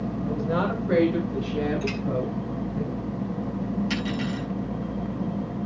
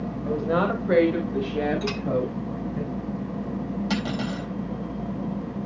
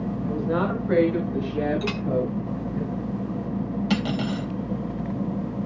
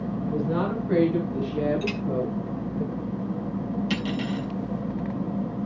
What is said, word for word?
I was not afraid of the shabby coat.